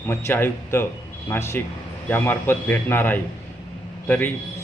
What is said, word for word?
मत्स्य आयुक्त नाशिक यामार्फत भेटणार आहे. तरी